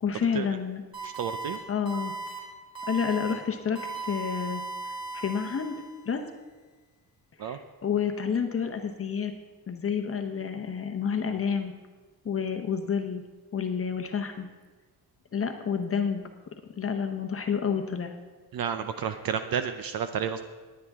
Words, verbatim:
رُحتِ وفعلًا اشتورتيه؟ آه. لأ، لأ، رُحت اشتركت في معهد رسم آه. واتعلّمت بقى الأساسيات، إزاي بقى ال أنواع الأقلام و والظِل وال والفحم، لأ والدمج، لا، لا، الموضوع حلو أوي طلع. لا، أنا باكره الكلام ده لإني اشتغلت عليه أصلًا.